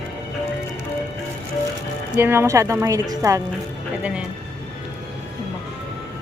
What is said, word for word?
Hindi naman masyadong mahilig sa saging. Pwede na yan.